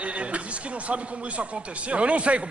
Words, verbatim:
Ele disse que não sabe como isso aconteceu. Eu não sei como.